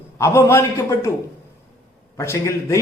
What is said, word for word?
അപമാനിക്കപ്പെട്ടു. പക്ഷെങ്കിൽ